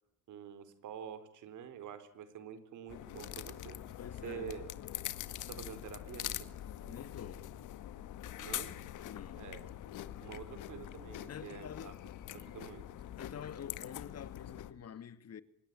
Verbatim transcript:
Um esporte, né, eu acho que vai ser muito, muito bom pra você. Pois é. Você você tá fazendo terapia ainda? Não tô. Não? Não. É, uma outra coisa também É, que é, tava ajuda muito. Eu tava eu ontem eu estava conversando com um amigo que veio